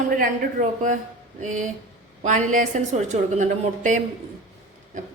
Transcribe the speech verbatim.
നമ്മൾ രണ്ട് ഡ്രോപ്പ് ഈ വാനില എസൻസ് ഒഴിച്ചു കൊടുക്കുന്നുണ്ട്. മുട്ടയും